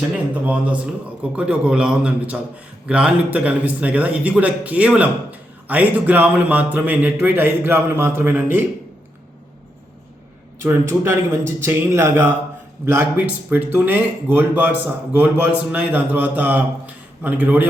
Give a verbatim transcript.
ఎంత బాగుందో అసలు, ఒక్కొక్కటి ఒక్కొక్కలా ఉందండి, చాలా గ్రాండ్ లుక్తో కనిపిస్తున్నాయి కదా. ఇది కూడా కేవలం ఐదు గ్రాములు మాత్రమే, నెట్ వెయిట్ ఐదు గ్రాములు మాత్రమేనండి. చూడండి, చూడటానికి మంచి చైన్ లాగా బ్లాక్ బీట్స్ పెడుతూనే గోల్డ్ బాల్స్ గోల్డ్ బాల్స్ ఉన్నాయి. దాని తర్వాత మనకి రోడియం